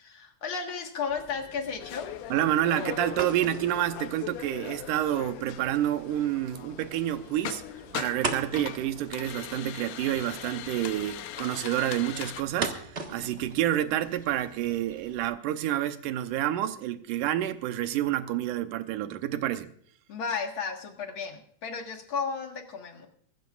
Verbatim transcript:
Hola Luis, ¿cómo estás? ¿Qué has hecho? Hola Manuela, ¿qué tal? ¿Todo bien? Aquí nomás te cuento que he estado preparando un, un pequeño quiz para retarte, ya que he visto que eres bastante creativa y bastante conocedora de muchas cosas. Así que quiero retarte para que la próxima vez que nos veamos, el que gane, pues reciba una comida de parte del otro. ¿Qué te parece? Va, está súper bien. Pero yo escojo dónde comemos.